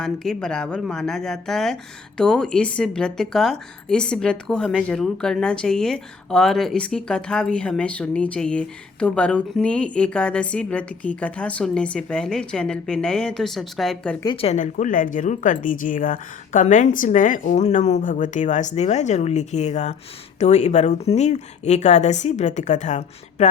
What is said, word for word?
के बराबर माना जाता है। तो इस व्रत का इस व्रत को हमें ज़रूर करना चाहिए और इसकी कथा भी हमें सुननी चाहिए। तो बरूथनी एकादशी व्रत की कथा सुनने से पहले चैनल पे नए हैं तो सब्सक्राइब करके चैनल को लाइक ज़रूर कर दीजिएगा। कमेंट्स में ओम नमो भगवते वासुदेवाय ज़रूर लिखिएगा। तो ये बरूथनी एकादशी व्रत कथा।